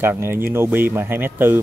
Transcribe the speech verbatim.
cần như Nobi mà hai mét tư